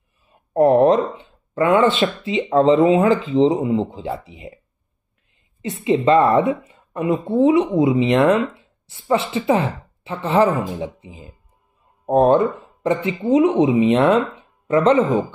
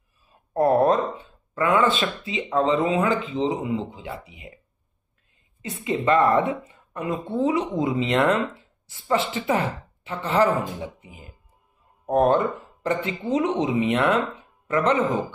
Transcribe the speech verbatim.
और प्राण शक्ति अवरोहण की ओर उन्मुख हो जाती है। इसके बाद अनुकूल ऊर्मियां स्पष्टतः थकहर होने लगती हैं और प्रतिकूल ऊर्मियां प्रबल होकर